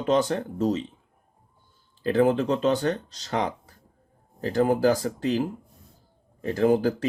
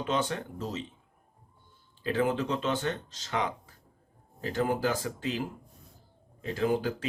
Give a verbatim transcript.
কত আছে দুই, এটার মধ্যে কত আছে সাত, এটার মধ্যে আছে তিন, এটার মধ্যে